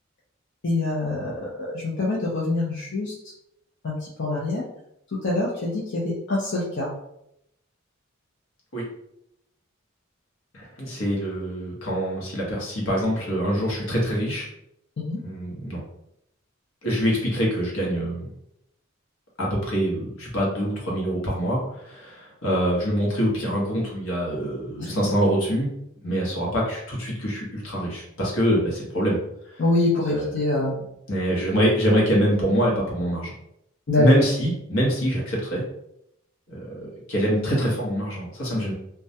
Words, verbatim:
Et heu, je me permets de revenir juste un petit peu en arrière. Tout à l'heure, tu as dit qu'il y avait un seul cas. Oui. C'est le quand si la pers si par exemple, heu, un jour je suis très, très riche, Mmh mh. mmh, non. Je lui expliquerai que je gagne, heu, à peu près, heu, je sais pas deux ou trois mille euros par mois. Heu, je lui montrerai au pire un compte où il y a, heu, cinq cents euros dessus, mais elle saura pas que je tout de suite que je suis ultra riche. Parce que, bah, c'est le problème. Oui, pour Heu, éviter, heu mais j'aimerais j'aimerais qu'elle m'aime pour moi et pas pour mon argent. Même d'accord. si même si j'accepterais, heu, qu'elle aime très, très fort mon argent. Ça, ça me gêne.